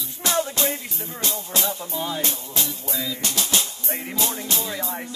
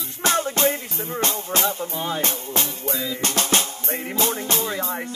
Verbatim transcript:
Smell the gravy simmering over half a mile away. Lady Morning Glory, I